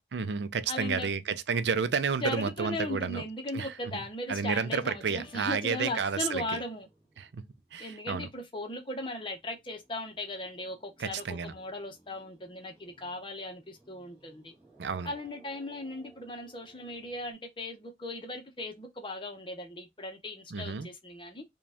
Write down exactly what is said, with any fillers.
హుహుహు. అది ఖచ్చితంగా. నే అది ఖచ్చితంగా జరుగుతానే ఉంటది మొత్తం జరుగుతూనే అంతా ఉంటుంది. కూడాను. ఎందుకంటే ఒక్క దాని మీద అది నిరంతర స్టాండర్డ్ ప్రక్రియ. మాక్సిమం ఆగేదే సంవత్సరాలు అస్సలు కాదస్సలకి. వాడము. ఎందుకంటే అవును. ఇప్పుడు ఫోన్‌లు కూడా మనల్ని అట్రాక్ట్ చేస్తా ఉంటాయి గదండీ! ఒక్కొక్కసారి ఒక్కొక్క ఖచ్చితంగాను. మోడల్ ఒస్తా ఉంటుంది. నాకిది కావాలి అనిపిస్తూ ఉంటుంది. అవును. అలాంటి టైంలో ఏంటంటే ఇప్పుడు మనం సోషల్ మీడియా అంటే ఫేస్‌బుక్ ఇదివరకు ఫేస్‌బుక్ బాగా ఉండేదండి. ఇప్పుడంటే ఇన్‌స్టా హుహు. ఒచ్చేసింది గానీ